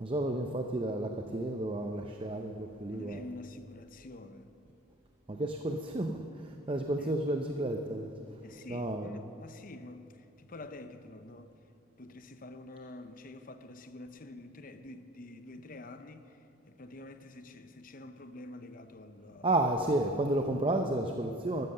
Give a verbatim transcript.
Non so perché infatti la, la catena dovevamo lasciare proprio lì. Non è un'assicurazione. Ma che assicurazione? Un'assicurazione sulla bicicletta? Eh sì, no. ma, ma sì, ma tipo la Decathlon, no? Potresti fare una... Cioè io ho fatto un'assicurazione di due o tre anni e praticamente se c'era un problema legato al... Ah sì, quando l'ho comprato c'era l'assicurazione.